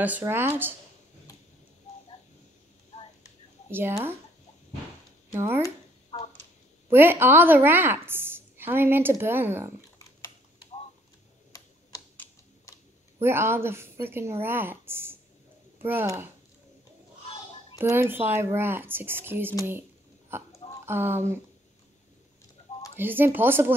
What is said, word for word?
Ghost rat? Yeah? No? Where are the rats? How am I meant to burn them? Where are the freaking rats? Bruh. Burn five rats, excuse me. Uh, um, this is impossible.